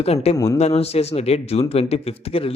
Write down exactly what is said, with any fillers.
ఎందుకంటే ముందు అనౌన్స్ చేసిన డేట్ జూన్ ట్వంటీ ఫిఫ్త్కి రిలీజ్